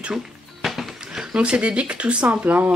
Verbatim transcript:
tout. Donc c'est des bics tout simples, hein.